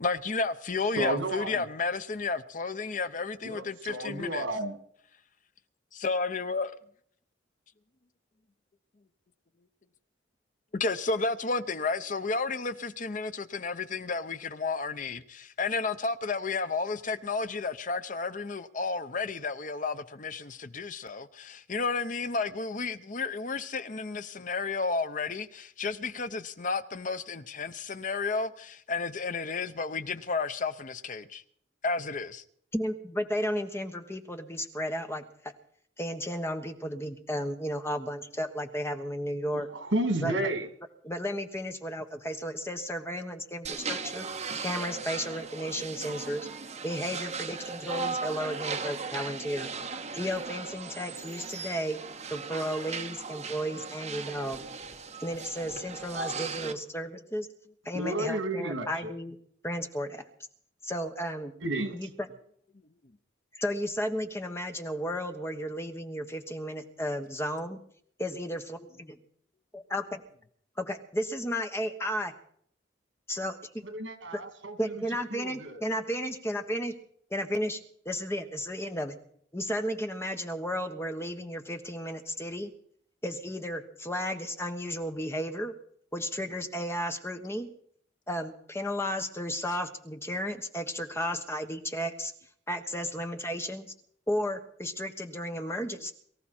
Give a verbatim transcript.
Like you have fuel, you have food, you have medicine, you have clothing, you have everything within fifteen minutes. So, I mean, okay, so that's one thing, right? So we already live fifteen minutes within everything that we could want or need. And then on top of that, we have all this technology that tracks our every move already that we allow the permissions to do so. You know what I mean? Like we, we, we're, we're sitting in this scenario already just because it's not the most intense scenario, and it, and it is, but we did put ourselves in this cage as it is. But they don't intend for people to be spread out like that. They intend on people to be, um, you know, all bunched up like they have them in New York. Who's but, they? But, but let me finish what I, okay, so it says surveillance infrastructure, cameras, facial recognition sensors, behavior prediction tools, hello again, Palantir. Geofencing tech used today for parolees, employees, and your dog. And then it says centralized digital services, payment, healthcare, I D, transport apps. So, um, you So you suddenly can imagine a world where you're leaving your fifteen minute uh, zone is either Florida. Okay, okay. This is my A I. So can, can I finish? Can I finish? Can I finish? Can I finish? This is it. This is the end of it. You suddenly can imagine a world where leaving your fifteen minute city is either flagged as unusual behavior, which triggers A I scrutiny, um, penalized through soft deterrence, extra cost, I D checks, access limitations, or restricted during emergency.